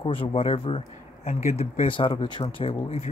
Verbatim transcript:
course or whatever, and get the best out of the turntable. If you